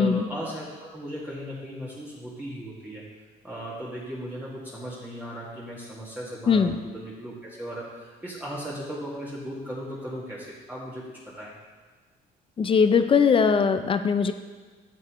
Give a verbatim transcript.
अ, हुँ, असहजता तो मुझे कहीं न कहीं महसूस होती ही होती है। अ, तो देखिए मुझे ना कुछ समझ नहीं आ रहा कि मैं इस समस्या से बाहर हुँ। निकलूँ तो निकलूँ कैसे और इस असहजता को अपने से दूर करूँ तो करूँ कैसे? आप मुझे कुछ बताएँ। जी, बिल्कुल अ, आपने मुझे